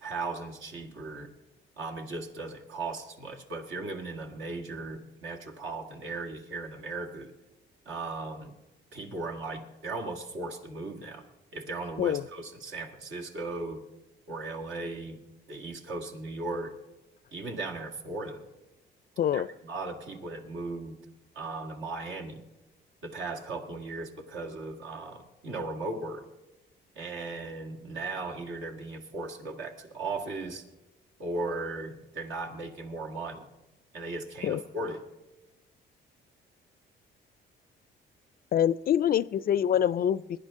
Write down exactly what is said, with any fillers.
housing's cheaper. Um, it just doesn't cost as much. But if you're living in a major metropolitan area here in America, um, people are like, they're almost forced to move now. If they're on the West Coast in San Francisco or L A, the East Coast of New York, even down there in Florida, hmm. there are a lot of people that moved um, to Miami the past couple of years because of, um, you know, remote work. And now either they're being forced to go back to the office or they're not making more money and they just can't afford it. And even if you say you want to move